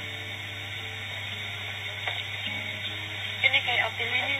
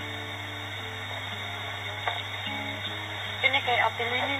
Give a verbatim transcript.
Ini kayak api lilin.